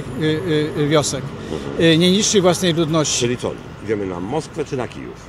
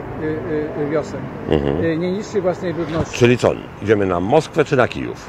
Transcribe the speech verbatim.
wiosek, mhm. nie niszczyć własnej ludności. Czyli co, idziemy na Moskwę czy na Kijów?